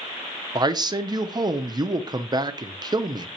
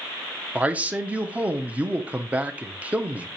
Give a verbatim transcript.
If I send you home, you will come back and kill me.